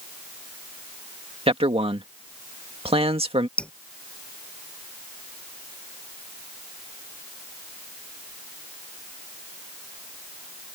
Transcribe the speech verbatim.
Chapter one. Plans for...